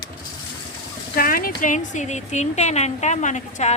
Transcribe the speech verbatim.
కానీ ఫ్రెండ్స్ ఇది తింటేనంట మనకి చాలా